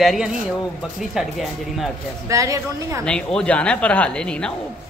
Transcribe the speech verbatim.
बैरिया नहीं वो बकरी छड़ के हैं जी मैं आख्या बैरिया तो नहीं नहीं वो जाना है पर हाले नहीं ना वो